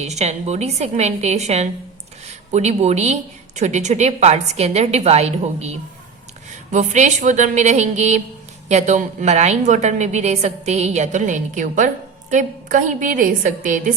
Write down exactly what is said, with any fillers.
Body segmentation, पूरी body छोटे छोटे पार्ट्स के अंदर डिवाइड होगी। वो फ्रेश वाटर में रहेंगे, या तो मराइन वाटर में भी रह सकते हैं, या तो लैंड के ऊपर कहीं भी रह सकते हैं।